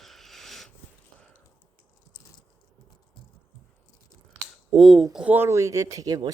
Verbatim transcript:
오, 구월 오일에 되게 멋있